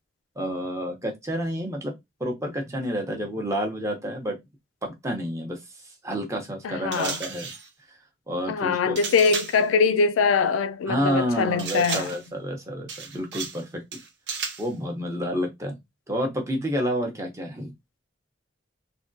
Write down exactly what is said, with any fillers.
अ, कच्चा नहीं मतलब प्रॉपर कच्चा नहीं रहता, जब वो लाल हो जाता है बट पकता नहीं है, बस हल्का-सा उसका रंग हाँ। आता है और फिर हाँ, उसको जैसे ककड़ी जैसा अ, मतलब अच्छा हाँ, लगता वैसा, है। वैसा, वैसा, वैसा, बिल्कुल परफेक्ट। वो बहुत मज़ेदार लगता है। तो और पपीते के अलावा और क्या-क्या है?